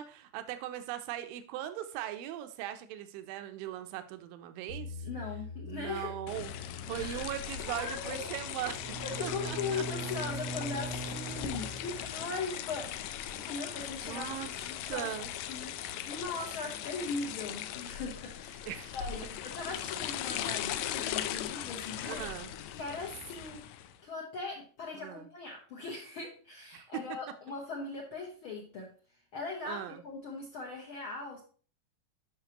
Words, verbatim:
até começar a sair. E quando saiu, você acha que eles fizeram de lançar tudo de uma vez? Não. Não. Foi um episódio por semana. Eu tô muito ansiosa quando eu assisti. Ai, nossa. Nossa, eu acho terrível. Eu tava assistindo que era assim, que eu até parei de acompanhar, porque era uma família perfeita. É legal, porque conta uma história real,